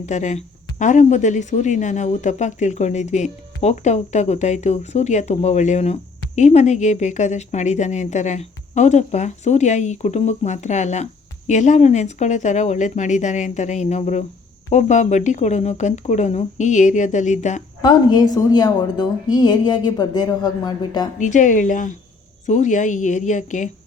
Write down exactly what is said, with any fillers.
ಅಂತಾರೆ. ಆರಂಭದಲ್ಲಿ ಸೂರ್ಯನ ನಾವು ತಪ್ಪಾಗಿ ತಿಳ್ಕೊಂಡಿದ್ವಿ, ಹೋಗ್ತಾ ಹೋಗ್ತಾ ಗೊತ್ತಾಯಿತು ಸೂರ್ಯ ತುಂಬ ಒಳ್ಳೆಯವನು, ಈ ಮನೆಗೆ ಬೇಕಾದಷ್ಟು ಮಾಡಿದ್ದಾನೆ ಅಂತಾರೆ. ಹೌದಪ್ಪ, ಸೂರ್ಯ ಈ ಕುಟುಂಬಕ್ಕೆ ಮಾತ್ರ ಅಲ್ಲ, ಎಲ್ಲರೂ ನೆನೆಸ್ಕೊಳ್ಳೋ ಥರ ಒಳ್ಳೇದು ಮಾಡಿದ್ದಾರೆ ಅಂತಾರೆ ಇನ್ನೊಬ್ಬರು. ಒಬ್ಬ ಬಡ್ಡಿ ಕೊಡೋನು ಕಂತು ಕೊಡೋನು ಈ ಏರಿಯಾದಲ್ಲಿದ್ದ, ಅವ್ನಿಗೆ ಸೂರ್ಯ ಹೊಡೆದು ಈ ಏರಿಯಾಗೆ ಬರ್ದೇ ಇರೋ ಹಾಗೆ ಮಾಡಿಬಿಟ್ಟ. ನಿಜ ಹೇಳ, ಸೂರ್ಯ ಈ ಏರಿಯಾಕ್ಕೆ